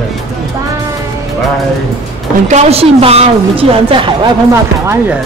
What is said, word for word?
拜拜。很高兴吧？我们既然在海外碰到台湾人。